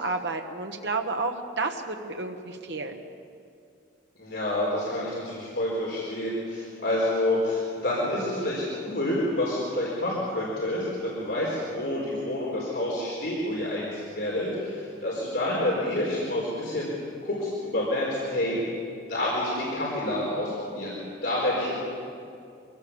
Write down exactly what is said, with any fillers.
Arbeiten und ich glaube auch, das wird mir irgendwie fehlen. Ja, das kann ich natürlich voll verstehen. Also, dann ist es vielleicht cool, was du vielleicht machen könntest, wenn du weißt, wo die Wohnung, das Haus steht, wo ihr einziehen werdet, dass du da in der Nähe schon mal so 'n bisschen guckst über Maps: „Hey, da will ich den Kaffeeladen ausprobieren. Da werde ich